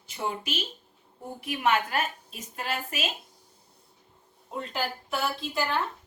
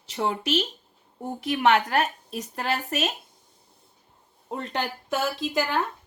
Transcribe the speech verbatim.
छोटी ऊ की मात्रा इस तरह से उल्टा त की तरह